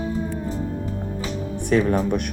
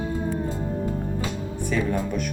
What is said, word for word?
Sevilen başı.